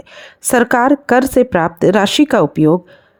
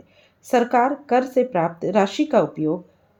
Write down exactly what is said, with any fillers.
सरकार कर से प्राप्त राशि का उपयोग